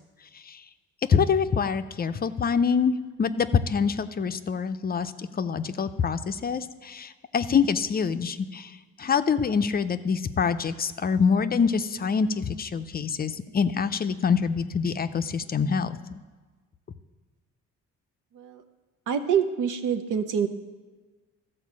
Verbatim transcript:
It would require careful planning, but the potential to restore lost ecological processes, I think it's huge. How do we ensure that these projects are more than just scientific showcases and actually contribute to the ecosystem health? Well, I think we should continue.